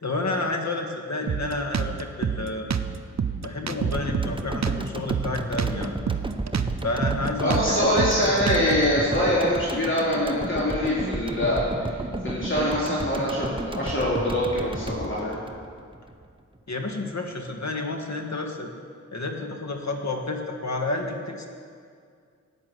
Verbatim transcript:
طب انا عايز اقول لك صدقني ان انا انا بحب ال بحب الموضوع اللي بتوقع عليك الشغل بتاعك ده قوي يعني. فانا عايز اقول اه لك بس هو لسه يعني صغير، مش كبير قوي. انا ممكن اعمل لي في ال- في الشهر مثلا حوالي عشرة عشرة اوردرات كده مثلا ولا حاجه. يا باشا مش وحشه صدقني، وانس ان انت بس قدرت تاخد الخطوه وتفتح وعلى الاقل بتكسب.